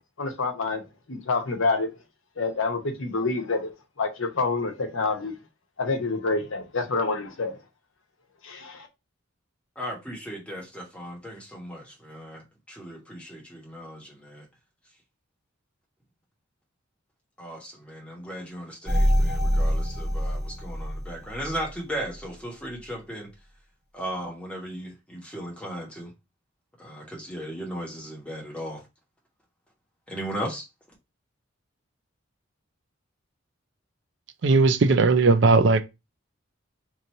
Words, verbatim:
on the front lines keep talking about it, that I don't think you believe that it's like your phone or technology. I think it's a great thing. That's what I wanted to say. I appreciate that, Stefan. Thanks so much, man. I truly appreciate you acknowledging that. Awesome, man. I'm glad you're on the stage, man, regardless of uh, what's going on in the background. It's not too bad, so feel free to jump in um, whenever you, you feel inclined to, because, uh, yeah, your noise isn't bad at all. Anyone else? When you were speaking earlier about, like,